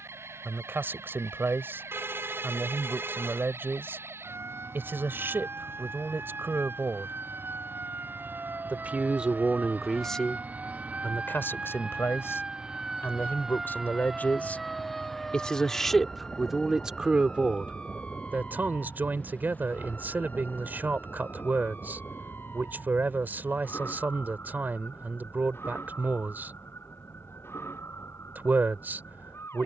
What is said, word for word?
and the cassocks in place, and the hymn books on the ledges. It is a ship with all its crew aboard. The pews are worn and greasy, and the cassocks in place, and the hymn books on the ledges. It is a ship with all its crew aboard. Their tongues join together in syllabing the sharp-cut words, which forever slice asunder time and the broad-backed moors. Words